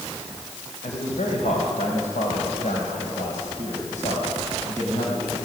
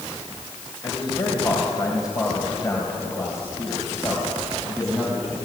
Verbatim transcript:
And it was very hard. I know Father was down for the last year or so.